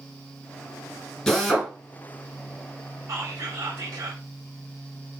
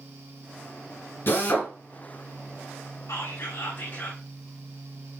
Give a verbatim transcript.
Angelatica.